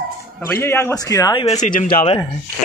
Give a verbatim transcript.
भैया यार बस की ना वैसे जिम जावे।